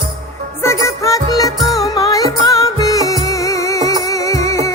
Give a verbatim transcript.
জেগে থাকলে তোমায় ভাবি